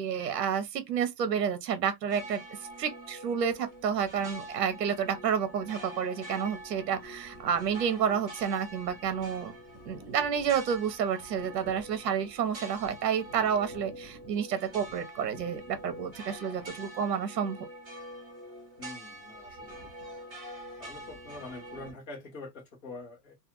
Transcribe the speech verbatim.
আ sickness তো বেড়ে যাচ্ছে। আর ডাক্তারের একটা স্ট্রিক্ট রুলে থাকতে হয়। কারণ অ্যা গেলে তো ডাক্তারও বকাঝকা করে যে কেন হচ্ছে এটা আ মেইনটেইন করা হচ্ছে না কিংবা কেন উম তারা নিজেরাও তো বুঝতে পারছে যে তাদের আসলে শারীরিক সমস্যাটা হয়। তাই তারাও আসলে জিনিসটাতে কোঅপারেট করে যে ব্যাপারগুলো থেকে আসলে যতটুকু কমানো সম্ভব। হুম, না আসলেই। তাহলে তো আপনারা মানে পুরান ঢাকায় থেকেও একটা ছোট আ এ